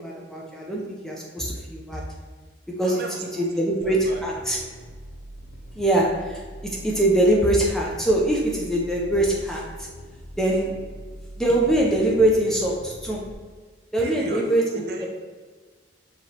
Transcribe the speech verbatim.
bad about you, I don't think you are supposed to feel bad because it's, it's a deliberate act. Yeah, it, it's a deliberate act. So if it is a deliberate act, then there will be a deliberate insult too. There will be a deliberate insult.